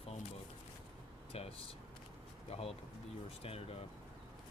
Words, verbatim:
phone book test, the whole your standard uh,